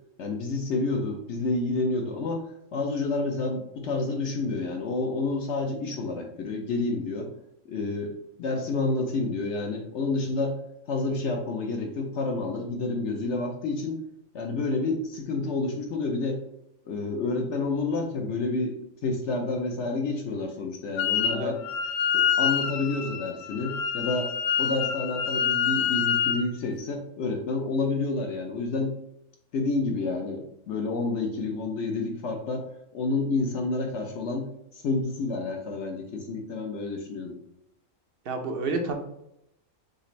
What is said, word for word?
Yani bizi seviyordu, bizle ilgileniyordu ama bazı hocalar mesela bu tarzda düşünmüyor yani. O onu sadece iş olarak görüyor. Geleyim diyor. E, dersimi anlatayım diyor yani. Onun dışında fazla bir şey yapmama gerek yok. Paramı alır, giderim gözüyle baktığı için yani böyle bir sıkıntı oluşmuş oluyor. Bir de e, öğretmen olurlarken böyle bir testlerden vesaire geçmiyorlar sonuçta yani. Onlar ya anlatabiliyorsa dersini ya da o dersle alakalı bilgi bilgi yüksekse öğretmen olabiliyorlar yani. O yüzden dediğin gibi yani böyle onda ikilik, onda yedilik farklar onun insanlara karşı olan sevgisiyle alakalı bence. Kesinlikle ben böyle düşünüyorum. Ya bu öyle tabii.